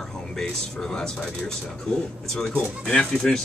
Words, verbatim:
our home base for the last five years. So cool. It's really cool. And after you finish